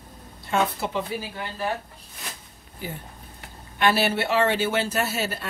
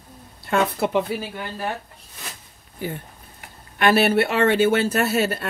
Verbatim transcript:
half cup of vinegar in that. Yeah. And then we already went ahead and